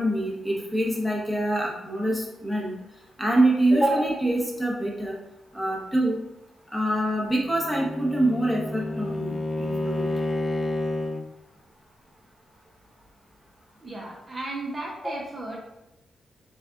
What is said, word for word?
meal, it feels like a acknowledgement, and it usually tastes uh, better uh, too uh, because I put more effort on into it. Yeah, and that effort